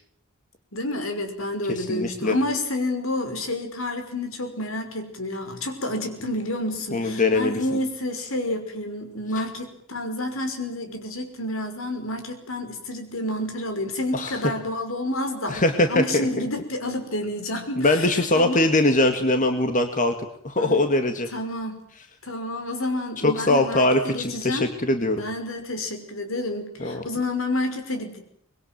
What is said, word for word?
Değil mi? Evet, ben de öyle duymuştum. Kesinlikle. Ama senin bu şeyi tarifini çok merak ettim ya. Çok da acıktım biliyor musun? Bunu Ben en denemelisin. iyisi şey yapayım. Marketten zaten şimdi gidecektim birazdan. Marketten istiridye mantar alayım. Seninki kadar doğal olmaz da. Ama şimdi gidip bir alıp deneyeceğim. Ben de şu salatayı Onu deneyeceğim şimdi hemen buradan kalkıp. O derece. tamam. Tamam, o zaman Çok sağ ben de ol tarif markete için. geçeceğim. Teşekkür ediyorum. Ben de teşekkür ederim. O Tamam. zaman ben markete gideyim.